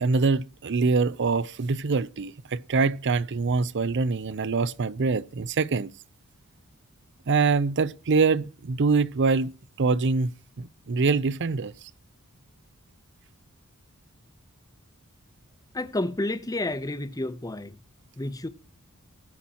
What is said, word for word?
another layer of difficulty. I tried chanting once while running and I lost my breath in seconds. And that player do it while dodging real defenders. I completely agree with your point, which you